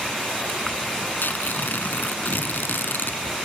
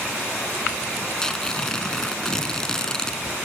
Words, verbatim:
(no speech)